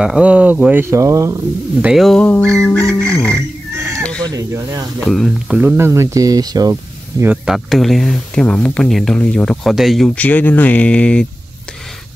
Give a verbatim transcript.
ơ quay số đéo cũng lúc năng nó chơi số nhiều tạt từ lên cái mà muốn bao nhiêu đâu rồi khó để dùng chơi thế này